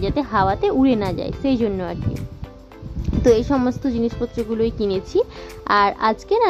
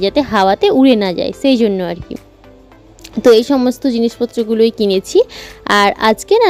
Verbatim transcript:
যাতে হাওয়াতে উড়ে না যায়, সেই জন্য আর কি। তো এই সমস্ত জিনিসপত্রগুলোই কিনেছি। আর আজকে না